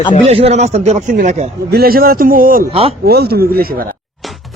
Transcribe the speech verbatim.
বিলাসী বেড়া মাস্তান তুই আমাকে চিনবি না কে? বিলাসী বেড়া তুমি ওল, হ্যাঁ ওল তুমি বিলাসী বেড়া।